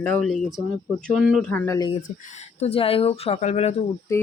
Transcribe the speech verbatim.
ঠান্ডাও লেগেছে, মানে প্রচণ্ড ঠান্ডা লেগেছে। তো যাই হোক, সকালবেলা তো উঠতেই